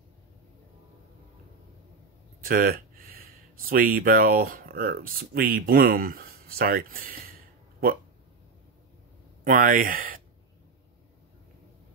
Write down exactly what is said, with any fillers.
to Sweetie Belle, or Sweetie Bloom, sorry. What, when I